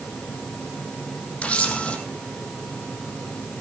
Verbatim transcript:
(no speech)